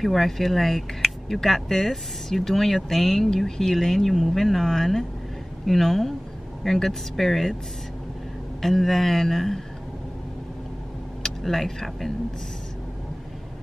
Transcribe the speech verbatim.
where I feel like you got this, you're doing your thing, you healing, you moving on, you know, you're in good spirits, and then life happens.